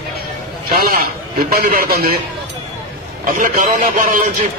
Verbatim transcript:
చాలా ఇబ్బంది పెడుతుంది. అసలు కరోనా బాధల నుంచి